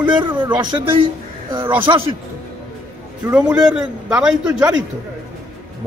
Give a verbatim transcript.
তৃণমূলের রসেতেই রসাসিক্ত, তৃণমূলের দ্বারাই তো জারিত।